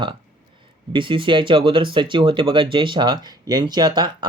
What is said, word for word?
B C C आयचे अगोदर सचिव होते बघा जय शहा, यांची आता